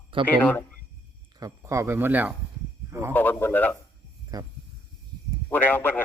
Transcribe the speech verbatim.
ครับผมครับขอไปหมดแล้วขอไปหมดแล้วครับพูดแล้วเบิ้ล